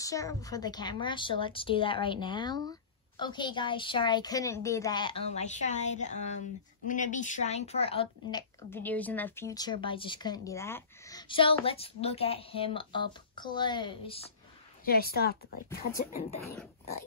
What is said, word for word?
for the camera, so let's do that right now. Okay guys, sorry I couldn't do that. Um, I tried. Um, I'm gonna be trying for up next videos in the future, but I just couldn't do that. So let's look at him up close. So I still have to like touch it and then like.